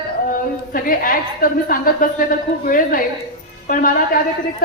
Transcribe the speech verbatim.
सगळे ऍक्ट तर मी सांगत बसले तर खूप वेळ जाईल, पण मला त्या व्यतिरिक्त